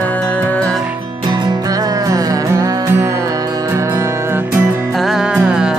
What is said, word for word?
(no speech)